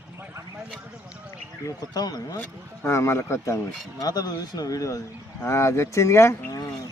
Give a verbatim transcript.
కొత్త మళ్ళీ కొత్త అది వచ్చిందిగా.